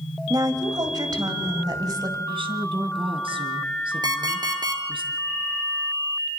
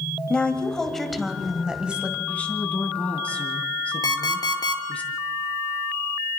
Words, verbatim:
Now you hold your tongue and let me slip. You shall adore God, sir, said Mary.